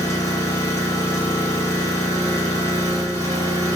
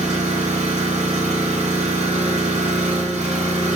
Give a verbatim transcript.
(no speech)